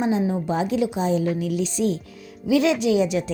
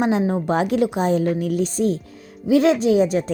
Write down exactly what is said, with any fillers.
ನನ್ನನ್ನು ಬಾಗಿಲು ಕಾಯಲು ನಿಲ್ಲಿಸಿ ವಿರಜೆಯ ಜೊತೆ